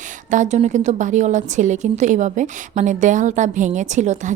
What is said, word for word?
তার জন্য কিন্তু বাড়িওয়ালার ছেলে কিন্তু এভাবে মানে দেয়ালটা ভেঙেছিল, তার